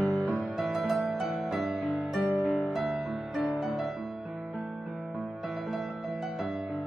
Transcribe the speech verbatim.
(no speech)